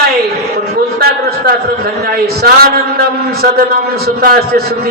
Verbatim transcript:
पण कोणता ग्रस्ताश्रम धन्य आहे? सानंदम सदनम सुतास्य सुखी